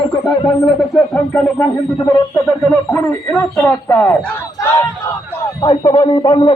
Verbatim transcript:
কোথায় বাংলাদেশের সংখ্যালঘু হিন্দুদের অত্যাচার কেন খুনি ইরাকবাদ তাই তো বলি বাংলা